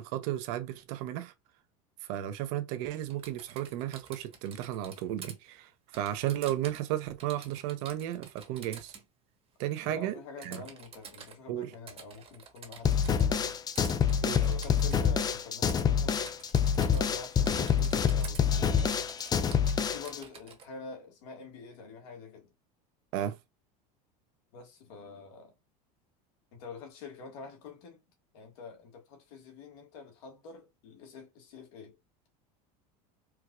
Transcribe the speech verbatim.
خاطر ساعات بيفتحوا منح، فلو شافوا ان انت جاهز ممكن يفتحوا لك المنحة تخش تمتحن على طول يعني. فعشان لو المنحة اتفتحت مرة واحدة شهر تمانية فأكون جاهز. تاني هو حاجة في حاجة كمان انت مش واخد بالك قول. منها او ممكن تكون واحد لو دخلت الانترنت مثلا تلاقي نفسك في برضه حاجة اسمها ام بي اي تقريبا، حاجة زي كده. اه بس ف انت لو دخلت شركة وانت معاك الكونتنت، يعني انت انت بتحط في السي في ان انت بتحضر الاس سي اف اي،